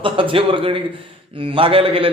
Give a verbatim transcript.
जे वर्गणी मागायला गेलेले